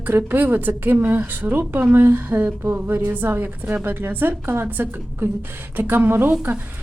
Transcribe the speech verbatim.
Кріпив такими шурупами, повирізав як треба для дзеркала. Це така морока.